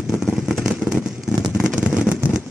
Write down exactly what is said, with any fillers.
(no speech)